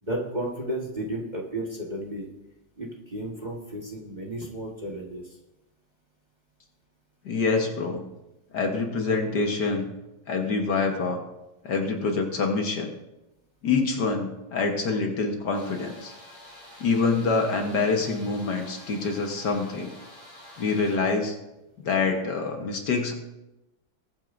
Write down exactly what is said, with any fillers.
That confidence didn't appear suddenly, it came from facing many small challenges. Yes, bro. Every presentation, every viva, every project submission, each one adds a little confidence. Even the embarrassing moments teaches us something. We realize that uh, mistakes